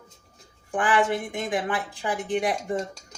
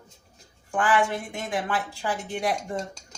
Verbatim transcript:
flies or anything that might try to get at the